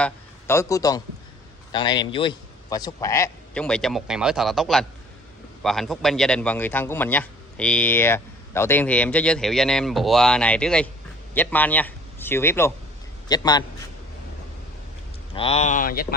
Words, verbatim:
tối cuối tuần tràn đầy niềm vui và sức khỏe, chuẩn bị cho một ngày mới thật là tốt lành và hạnh phúc bên gia đình và người thân của mình nha. Thì đầu tiên thì em sẽ giới thiệu cho anh em bộ này trước đi. Jetman nha, siêu vip luôn, Jetman đó, Jetman